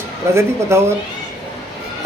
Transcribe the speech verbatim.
प्रगतीपथावर